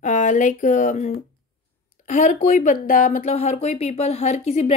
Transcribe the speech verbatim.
like हर कोई बंदा मतलब हर कोई पीपल हर किसी